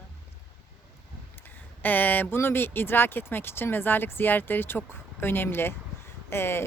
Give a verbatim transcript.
Ee, bunu bir idrak etmek için mezarlık ziyaretleri çok önemli. Ee,